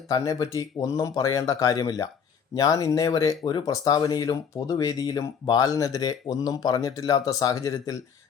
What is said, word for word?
തന്നെപ്പറ്റി ഒന്നും പറയേണ്ട കാര്യമില്ല. ഞാൻ ഇന്നേ വരെ ഒരു പ്രസ്താവനയിലും പൊതുവേദിയിലും ബാലനെതിരെ ഒന്നും പറഞ്ഞിട്ടില്ലാത്ത സാഹചര്യത്തിൽ